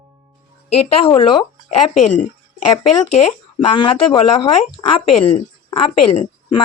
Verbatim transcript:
এটা হলো অ্যাপেল। অ্যাপেলকে বাংলাতে বলা হয় আপেল। আপেল